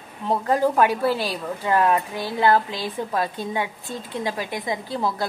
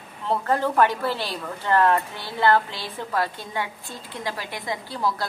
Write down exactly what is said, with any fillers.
మొగ్గలు పడిపోయినాయి. ట్రైన్ల ప్లేస్ కింద సీట్ కింద పెట్టేసరికి మొగ్గలు